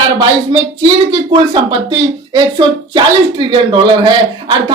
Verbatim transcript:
दो हज़ार बाईस में चीन की कुल संपत्ति एक सौ चालीस ट्रिलियन डॉलर है। अर्थात